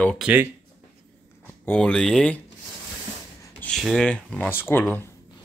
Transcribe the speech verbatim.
Ok. O le iei. Ce masculul.